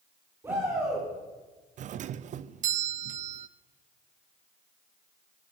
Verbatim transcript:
(no speech)